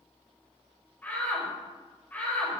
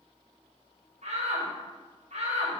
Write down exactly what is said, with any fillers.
(no speech)